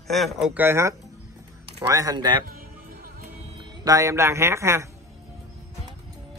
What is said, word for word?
ha, ok hết, ngoại hình đẹp. Đây em đang hát ha.